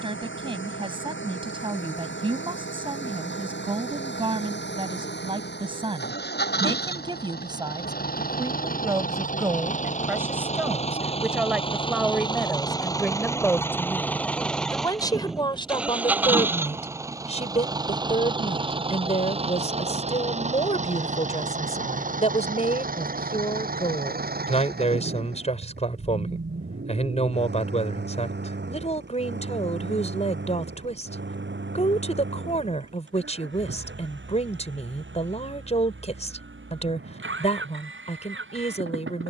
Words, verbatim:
Master, the king, has sent me to tell you that you must send him his golden garment that is like the sun. Make him give you, besides, the queenly robes of gold and precious stones, which are like the flowery meadows, and bring them both to me. And when she had washed up on the third night, she bit the third meat, and there was a still more beautiful dress inside that was made of pure gold. Tonight there is some stratus cloud forming. I hint no more bad weather in sight. Little green toad, whose leg doth twist, go to the corner of which you wist, and bring to me the large old kist. Enter that one I can easily remove.